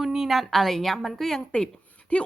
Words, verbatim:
นู่นนี่นั่นอะไรอย่างเงี้ยมันก็ยังติด